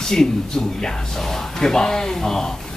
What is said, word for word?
信主耶稣啊，对不？哦。